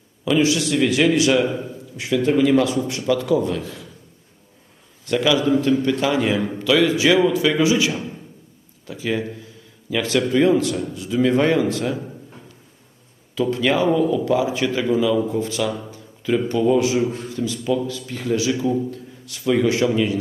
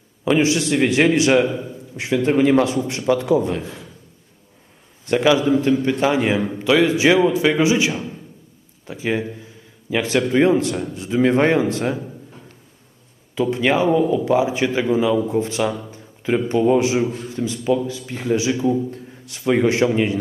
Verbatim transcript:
Oni już wszyscy wiedzieli, że u świętego nie ma słów przypadkowych. Za każdym tym pytaniem to jest dzieło Twojego życia. Takie nieakceptujące, zdumiewające. Topniało oparcie tego naukowca, który położył w tym spichlerzyku swoich osiągnięć